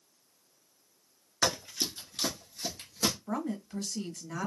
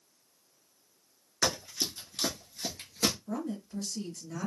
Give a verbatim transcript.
From it proceeds not